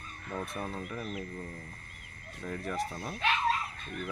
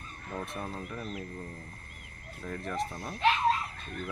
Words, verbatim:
Doubts ఏమైనా ఉంటే నేను మీకు గైడ్ చేస్తాను.